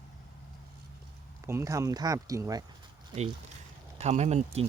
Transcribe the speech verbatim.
ผมทำทาบกิ่งไว้ไอ้ทำให้มันกิ่ง